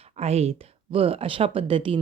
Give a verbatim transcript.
आहेत व अशा पद्धतीने